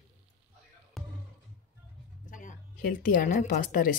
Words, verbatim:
ஹெல்த்தியான pasta recipe